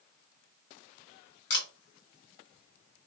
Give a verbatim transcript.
(no speech)